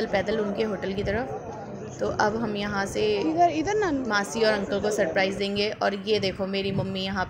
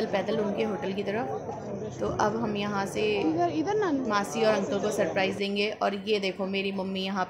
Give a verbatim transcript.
पैदल उनके होटल की तरफ। तो अब हम यहाँ से इधर इधर ना मासी और अंकल को सरप्राइज़ देंगे। और ये देखो मेरी मम्मी यहाँ